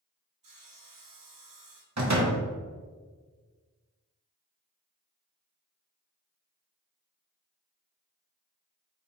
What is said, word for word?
(no speech)